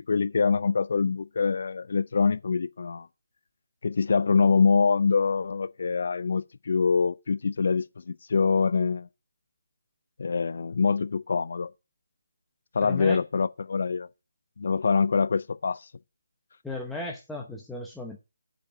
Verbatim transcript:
quelli che hanno comprato il book eh, elettronico mi dicono che ti si apre un nuovo mondo, che hai molti più, più titoli a disposizione, è molto più comodo. Sarà Per vero, me, però per ora io devo fare ancora questo passo. per me è stata una questione solamente